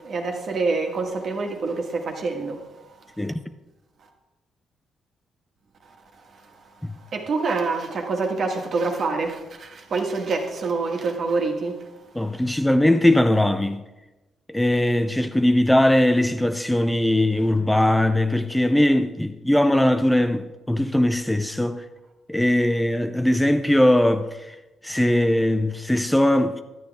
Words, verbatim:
e ad essere consapevole di quello che stai facendo. Sì. E tu, cioè, cosa ti piace fotografare? Quali soggetti sono i tuoi favoriti? No, principalmente i panorami. E cerco di evitare le situazioni urbane perché a me, io amo la natura con tutto me stesso e ad esempio se, se sto